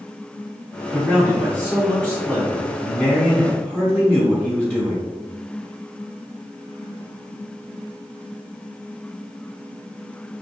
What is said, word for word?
Surrounded by so much splendor, Marion hardly knew what he was doing.